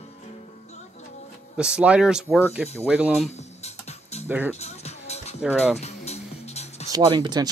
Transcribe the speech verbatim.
The sliders work if you wiggle them. They're, they're uh, slotting potential.